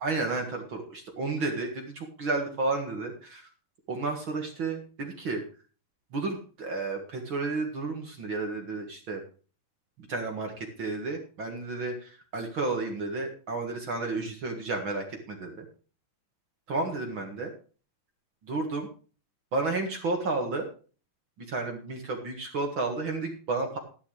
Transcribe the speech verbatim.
Aynen, aynen, tabii, tabii. İşte onu dedi. Dedi çok güzeldi falan dedi. Ondan sonra işte dedi ki budur e, petrole dedi, durur musun dedi, ya da dedi işte bir tane markette dedi. Ben de dedi alkol alayım dedi. Ama dedi sana da ücreti ödeyeceğim, merak etme dedi. Tamam dedim ben de. Durdum. Bana hem çikolata aldı. Bir tane Milka büyük çikolata aldı. Hem de bana pa-